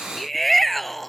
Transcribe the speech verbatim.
Yeah!